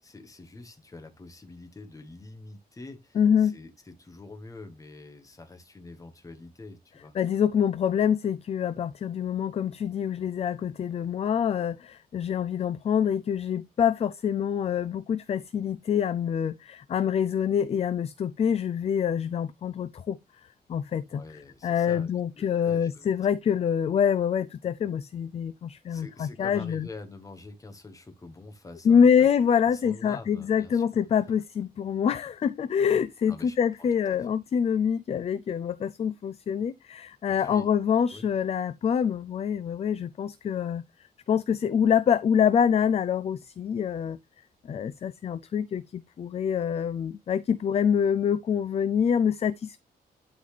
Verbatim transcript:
C'est c'est juste si tu as la possibilité de limiter, Mmh mh. c'est c'est toujours mieux, mais ça reste une éventualité, tu vois? Bah, disons que mon problème, c'est qu'à partir du moment, comme tu dis, où je les ai à côté de moi, heu, j'ai envie d'en prendre et que j'ai pas forcément, heu, beaucoup de facilité à me à me raisonner et à me stopper, je vais, heu, je vais en prendre trop, en fait. Ouais, c'est Heu, ça, donc le heu, c'est vrai que le ouais, ouais, ouais, tout à fait, moi, c'est des quand je fais un C'est c'est comme craquage, heu arriver à ne manger qu'un seul choco-bon face à un Mais paquet de voilà, c'est trois cents ça, grammes, bien exactement, sûr. c'est pas possible pour moi. C'est Non, mais tout je à comprends fait, tout à heu, fait. antinomique avec, heu, ma façon de fonctionner. Heu, en Oui, revanche, oui. heu, la pomme, ouais, ouais, ouais, je pense que, heu, je pense que c'est ou la ba ou la banane alors aussi, heu heu, ça, c'est un truc qui pourrait, hem, bah, qui pourrait me me convenir, me satisf